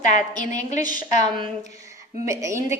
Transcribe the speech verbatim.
that in English, um, in the